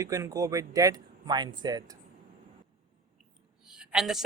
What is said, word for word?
You can go with that mindset. And the